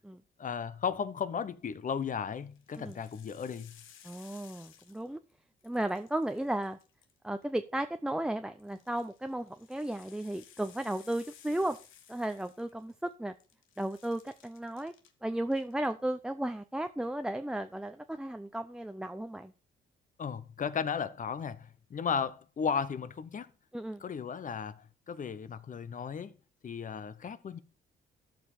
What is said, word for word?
Ừm. Ờ, không không không nói được chuyện được lâu dài ấy, cái thành Ừm. ra cũng dở đi. Ồ, cũng đúng. Nhưng mà bạn có nghĩ là, ờ, cái việc tái kết nối này á bạn, là sau một cái mâu thuẫn kéo dài đi thì cần phải đầu tư chút xíu hông? Có thể là đầu tư công sức nè, đầu tư cách ăn nói, và nhiều khi còn phải đầu tư cả quà cáp nữa để mà, gọi là, nó có thể thành công ngay lần đầu hông bạn? Ờ, cái cái đó là có nha, nhưng mà quà thì mình không chắc. Ừm, ừm. Có điều á là cái về mặt lời nói ấy thì, ờ, khác với nh